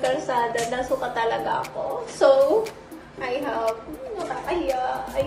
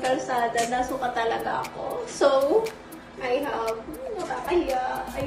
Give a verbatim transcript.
Kalsada, nasuka talaga ako. So, I have, nakakahiya.